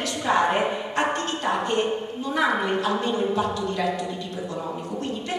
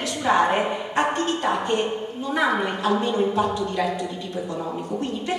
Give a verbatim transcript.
misurare attività che non hanno almeno impatto diretto di tipo economico, quindi per